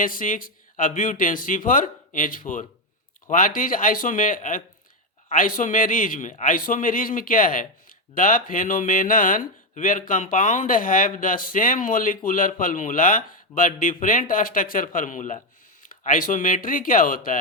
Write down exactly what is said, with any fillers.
H six, a butane C four H four. What is isomer isomerism? Isomerism क्या है? The phenomenon where compound have the same molecular formula but different structure formula. Isometry क्या होता है?